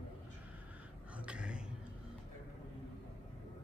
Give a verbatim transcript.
Okay.